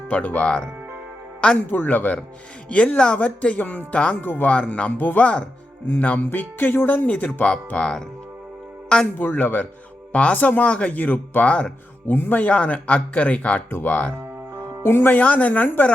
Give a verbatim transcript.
படுவார். அன்புள்ளவர், எல்லாவற்றையும் தாங்குவார், நம்புவார், நம்பிக்கையுடன் எதிர்பார்ப்பார். அன்புள்ளவர், பாசமாக இருப்பார், உண்மையான அக்கறை காட்டுவார். உண்மையான நண்பர்